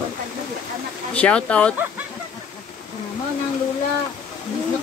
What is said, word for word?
Shout out. Mga nang lula.